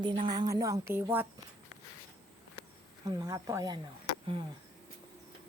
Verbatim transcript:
Hindi nangangano ang kiwat. Ang mga po, ayan o. Hmm.